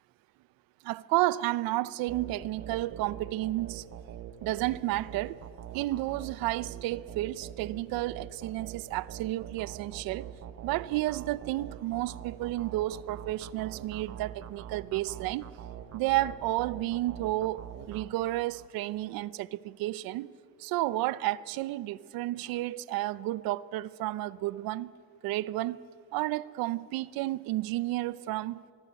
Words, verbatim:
Of course, I'm not saying technical competence doesn't matter. In those high stake fields, technical excellence is absolutely essential. But here's the thing, most people in those professionals meet the technical baseline. They have all been through rigorous training and certification. So, what actually differentiates a good doctor from a good one, great one, or a competent engineer from